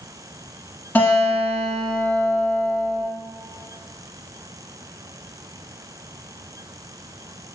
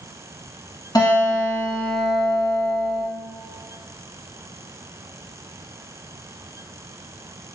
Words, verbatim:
(no speech)